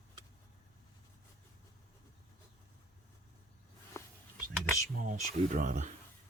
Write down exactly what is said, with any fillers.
Just need a small screwdriver.